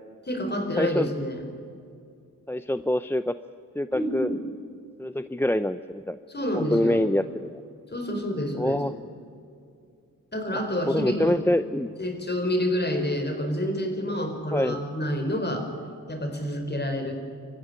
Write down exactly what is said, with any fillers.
最手かかってないですね。最初と収穫、収穫するときぐらいなんですよね、じゃあ。そうなんですよ。本当にメインでやってるのは。そうそうそうです、そうです。だからあとは日々の成長を見るぐらいで、だから全然手間はかからないのが、やっぱ続けられる